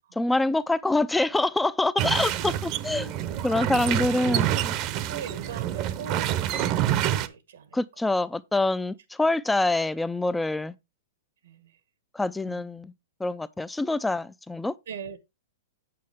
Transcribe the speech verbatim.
정말 행복할 것 같아요. 그런 사람들은 네 인정하고 있지 않을까. 그쵸. 어떤 초월자의 면모를 네네. 가지는 그런 것 같아요. 수도자 정도? 네.